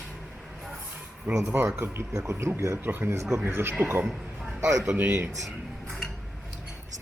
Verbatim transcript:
Wylądowało jako, jako drugie, trochę niezgodnie ze sztuką, ale to nie nic.